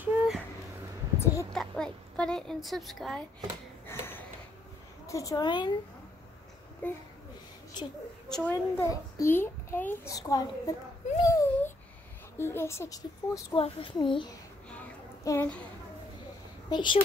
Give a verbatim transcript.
sure to hit that like button and subscribe to join the to join the E A squad with me, E A sixty-four squad with me, and make sure